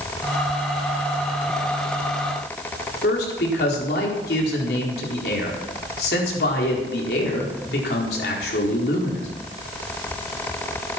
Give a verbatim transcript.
First, because light gives a name to the air, since by it the air becomes actually luminous.